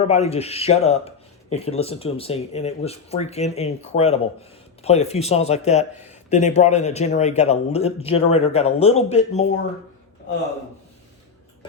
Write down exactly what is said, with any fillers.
Everybody just shut up and could listen to him sing, and it was freaking incredible. Played a few songs like that. Then they brought in a generator, got a generator, got a little bit more um,